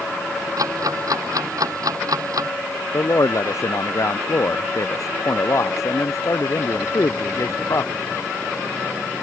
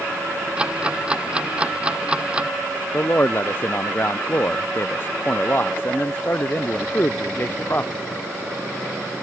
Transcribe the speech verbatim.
The Lord let us in on the ground floor, gave us corner locks, and then started Indian food to adjacent property.